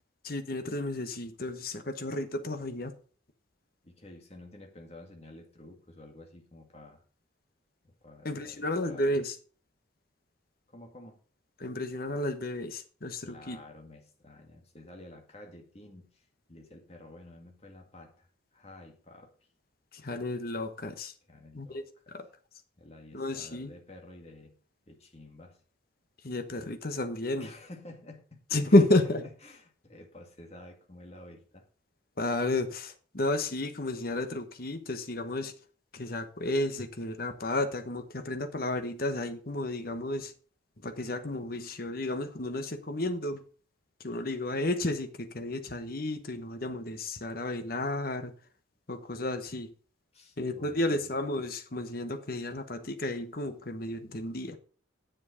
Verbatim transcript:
Sí, tiene tres mesecitos, está cachorrito todavía. ¿Y que usted no tiene pensado enseñarle trucos o algo así como para para Impresionar a los ayudarlo? bebés, ¿Cómo, cómo? para impresionar a los bebés, los truquitos. Claro, me extraña. Usted sale a la calle, tin, y le dice al perro, bueno, deme pues la pata. Ay, papi, Caras locas. quedan en Caras loca. locas. El No, adiestrador de sí. perro y de, de chimbas. Y de perritas también. Epa, usted sabe cómo es la vuelta. Claro, no, sí, como enseñarle truquitos, digamos, que se acueste, que dé la pata, como que aprenda palabritas ahí, como digamos, para que sea como vicioso, digamos, cuando uno esté comiendo, que uno le diga eches y que quede echadito y no vaya a molestar a bailar, o cosas así. En estos días le estábamos como enseñando que diera la patica y como que medio entendía.